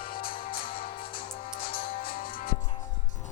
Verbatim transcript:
(no speech)